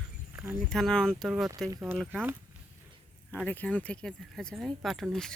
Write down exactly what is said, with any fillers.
কান্দি থানার অন্তর্গত এই কলগ্রাম, আর এখান থেকে দেখা যায় পাটন